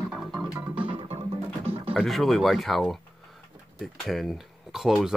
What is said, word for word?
I just really like how it can close